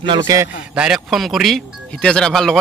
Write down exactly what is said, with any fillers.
আপোনালোকে direct phone কৰি হিতেশ ৰাভাৰ লগত